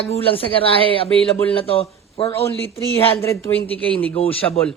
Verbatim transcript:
Gulang sa garahe, available na to for only three hundred twenty K negotiable.